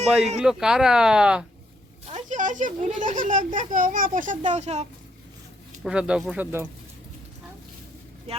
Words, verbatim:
ভাই এগুলো কারা? আসো আসো গুলো দেখো, লোক দেখো, মা প্রসাদ দাও, সব প্রসাদ দাও, প্রসাদ দাও।